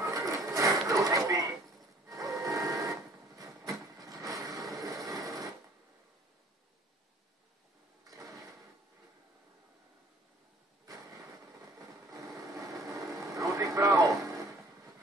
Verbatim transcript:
Bravo.